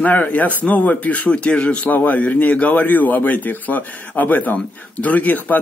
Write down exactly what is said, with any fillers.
Я снова пишу те же слова, вернее, говорю об этих, об этом. Других